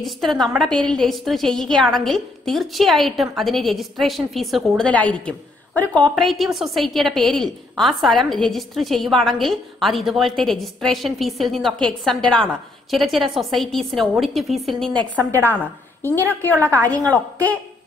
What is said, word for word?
Register നമ്മുടെ പേരിൽ register ചെയ്യുകയാണെങ്കിൽ തീർച്ചയായിട്ടും അതിന് രജിസ്ട്രേഷൻ ഫീസ് കൂടുതലായിരിക്കും. ഒരു കോപ്പറേറ്റീവ് സൊസൈറ്റിയുടെ പേരിൽ ആ സ്ഥലം രജിസ്റ്റർ ചെയ്യുവാണെങ്കിൽ അത് ഇതുപോലത്തെ രജിസ്ട്രേഷൻ ഫീസിൽ നിന്നൊക്കെ എക്സംപ്റ്റഡ് ആണ്. ചില ചില സൊസൈറ്റീസിന് ഓഡിറ്റ് ഫീസിൽ നിന്ന് എക്സംപ്റ്റഡ് ആണ്. ഇങ്ങനെയൊക്കെയുള്ള കാര്യങ്ങളൊക്കെ